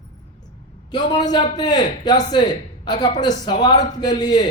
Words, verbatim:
क्यों माना जाते हैं प्यासे? अगर अपने सवार्थ के लिए